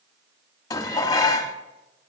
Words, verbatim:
(no speech)